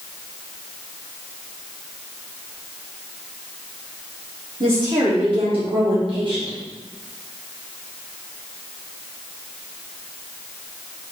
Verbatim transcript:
Miss Terry began to grow impatient.